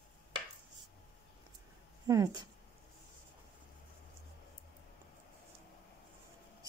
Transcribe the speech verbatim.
Evet.